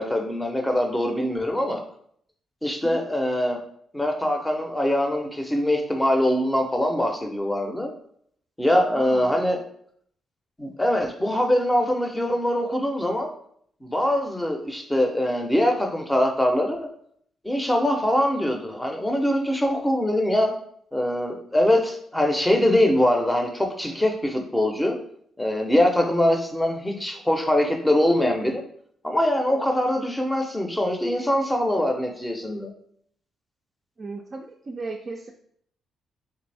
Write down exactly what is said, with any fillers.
tabii bunlar ne kadar doğru bilmiyorum ama işte e, Mert Hakan'ın ayağının kesilme ihtimali olduğundan falan bahsediyorlardı. Ya e, hani evet, bu haberin altındaki yorumları okuduğum zaman bazı işte e, diğer takım taraftarları inşallah falan diyordu. Hani onu görünce şok oldum, dedim ya. e, evet, hani şey de değil bu arada, hani çok çirkef bir futbolcu. E, diğer takımlar açısından hiç hoş hareketleri olmayan biri. Ama yani o kadar da düşünmezsin. Sonuçta insan sağlığı var neticesinde. Hı, tabii ki de kesin